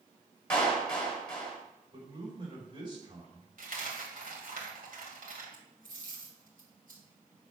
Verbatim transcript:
But movement of this kind